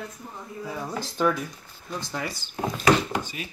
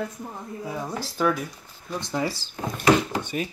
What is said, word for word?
Yeah, looks sturdy. Looks nice. See?